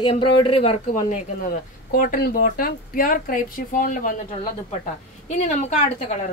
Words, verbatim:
Embroidery work വന്നേക്കുന്നത്. Cotton bottom, pure crepe ഷിഫോണിൽ വന്നിട്ടുള്ള ദുപ്പട്ട. ഇനി നമുക്ക് അടുത്ത കളർ